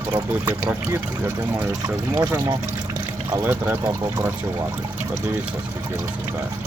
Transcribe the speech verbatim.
Зробити прохід, я думаю, що зможемо, але треба попрацювати. Подивіться, скільки висідає.